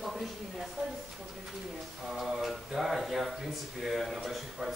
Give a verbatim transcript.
Повреждения остались? Повреждения? А, да, я в принципе на больших пальцах